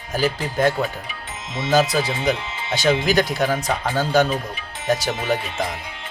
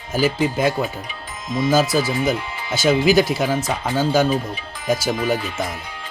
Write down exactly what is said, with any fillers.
Alleppey backwater, मुन्नारचं जंगल अशा विविध ठिकाणांचा आनंदानुभव या चमूला घेता आला.